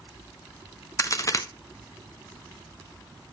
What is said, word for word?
(no speech)